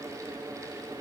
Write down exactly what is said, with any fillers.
(no speech)